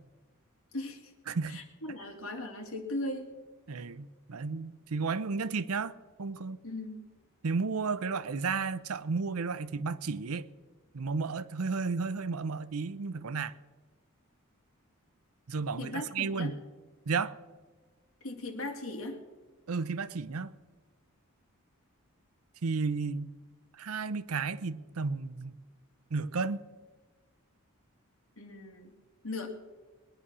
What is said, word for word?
Hoặc là gói vào lá chuối tươi. Ừ, đấy. Thì gói bằng nhân thịt nhá, không không Ừ. thì mua cái loại, ra chợ mua cái loại thịt ba chỉ ấy, mỡ mỡ hơi hơi hơi hơi mỡ mỡ tí nhưng phải có nạc, rồi bảo Thịt người ta ba xay chỉ á? luôn. Gì á? Thì thịt ba chỉ á? Ừ, thịt ba chỉ nhá, thì hai mươi cái thì tầm nửa cân. Ừ. Nửa